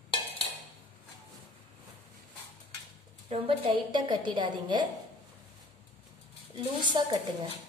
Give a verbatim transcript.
ரொம்ப டைட்டா கட்டிடாதீங்க, லூஸா கட்டுங்க.